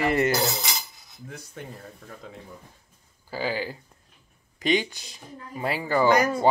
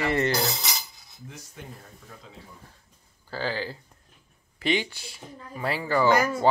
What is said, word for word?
Hey. This thing here, I forgot the name of. Okay. Peach, mango. mango.